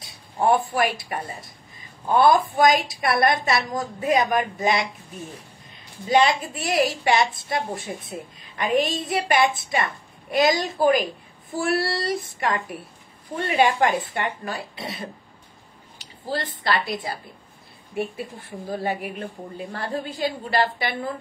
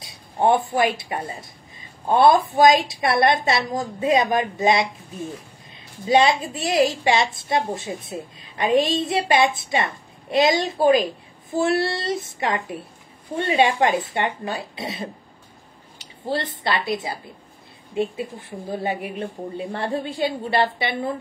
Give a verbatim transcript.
Off white colour, off white colour, তার মধ্যে আবার ব্ল্যাক দিয়ে, ব্ল্যাক দিয়ে এই প্যাচটা বসেছে। আর এই যে প্যাচটা এল করে ফুল স্কার্টে, ফুল র্যাপারে, স্কার্ট নয়, ফুল স্কার্টে যাবে, দেখতে খুব সুন্দর লাগে এগুলো পরলে। মাধবী সেন, গুড আফটারনুন।